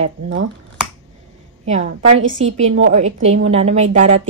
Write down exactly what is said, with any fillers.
no? Yeah, parang isipin mo or i-claim mo na na may darating